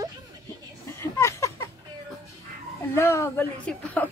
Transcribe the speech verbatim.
Ala, balik si Papa.